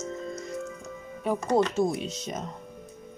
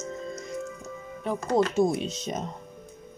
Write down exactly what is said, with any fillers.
要过渡一下。